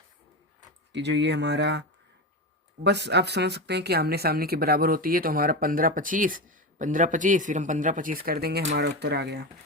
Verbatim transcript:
कि जो ये हमारा बस आप समझ सकते हैं कि आमने सामने के बराबर होती है। तो हमारा पंद्रह पच्चीस पंद्रह पच्चीस फिर हम पंद्रह पच्चीस कर देंगे, हमारा उत्तर आ गया।